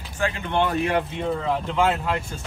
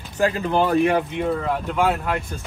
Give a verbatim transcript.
Second of all, you have your uh, Divine Height system.